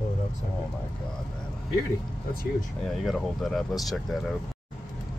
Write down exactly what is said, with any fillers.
Oh my god, man. Beauty. That's huge. Yeah, you gotta hold that up. Let's check that out.